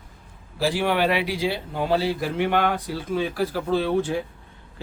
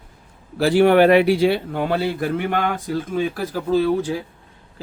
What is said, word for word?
ગજીમાં variety છે. Normally ગરમીમાં સિલ્કનું એક જ કપડું એવું છે